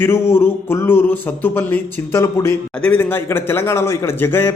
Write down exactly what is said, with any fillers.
తిరువూరు, కొల్లూరు, సత్తుపల్లి, చింతలపూడి, అదేవిధంగా ఇక్కడ తెలంగాణలో ఇక్కడ జగ్గయ్య